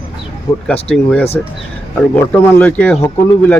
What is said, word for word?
vote casting হৈ আছে আৰু বৰ্তমানলৈকে সকলোবিলাক